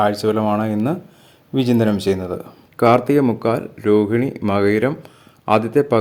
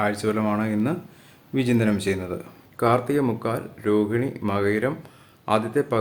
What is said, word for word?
ആഴ്ചഫലമാണ് ഇന്ന് വിചിന്തനം ചെയ്യുന്നത്. കാർത്തിക മുക്കാൽ, രോഹിണി, മകയിരം, ആദ്യത്തെ